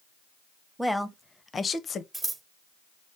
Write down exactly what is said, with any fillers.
Well, I should sug-